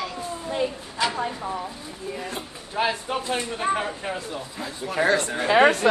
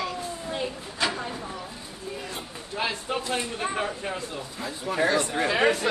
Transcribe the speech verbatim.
Wait, that's my fault. Yeah. Guys, stop playing with the car carousel. I just want to carousel. carousel.